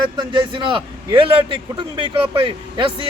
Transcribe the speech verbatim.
ప్రయత్నం చేసిన ఏలేటి కుటుంబీకులపై ఎస్సీ